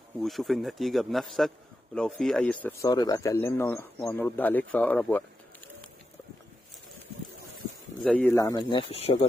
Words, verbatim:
وشوف النتيجة بنفسك، ولو في اي استفسار يبقى كلمنا وهنرد عليك في اقرب وقت زي اللي عملناه في الشجر